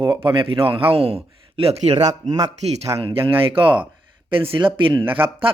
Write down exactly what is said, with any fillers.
พ่อแม่พี่น้องเฮาเลือกที่รักมักที่ชังยังไงก็เป็นศิลปินนะครับถ้า